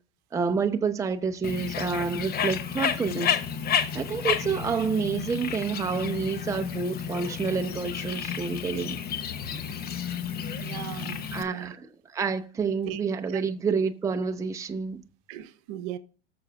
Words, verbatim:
uh, multiple side dishes and reflect thoughtfulness. I think it's an amazing thing how meals are both functional and cultural storytelling. Yeah. And I think we had a very great conversation. Yet